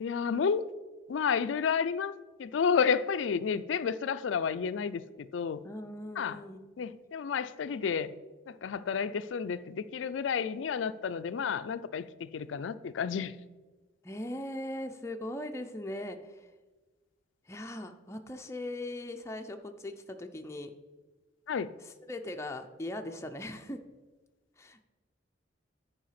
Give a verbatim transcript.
いやー、もん、まあ、いろいろありますけど、やっぱりね、全部スラスラは言えないですけど、うーまあ、ん。ね、でもまあ一人で、なんか働いて住んでってできるぐらいにはなったので、まあ、なんとか生きていけるかなっていう感じです。へえ、すごいですね。いやー、私、最初こっち来た時に、はい。すべてが嫌でしたね。